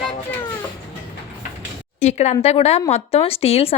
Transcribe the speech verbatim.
ఇక్కడంతా కూడా మొత్తం స్టీల్